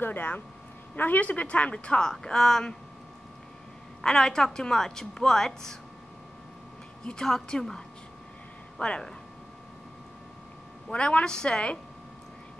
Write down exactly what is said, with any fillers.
go down. You know, here's a good time to talk. Um, I know I talk too much, but you talk too much. Whatever. What I want to say